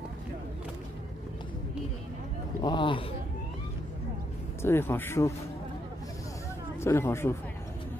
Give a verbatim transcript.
哇，这里好舒服，这里好舒服。